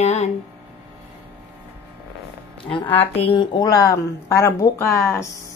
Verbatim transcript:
Yan. Ang ating ulam para bukas.